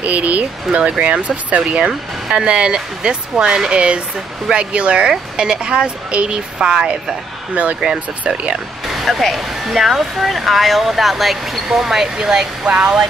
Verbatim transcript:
eighty milligrams of sodium. And then this one is regular, and it has eighty-five milligrams of sodium. Okay, now for an aisle that like people might be like, wow, I